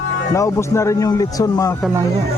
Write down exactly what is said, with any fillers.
Naubos na rin yung litson mga kalangga.